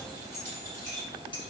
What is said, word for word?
(no speech)